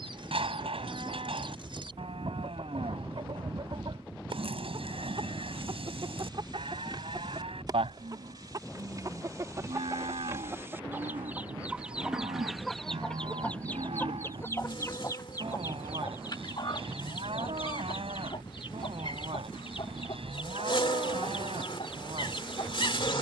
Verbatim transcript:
Apa?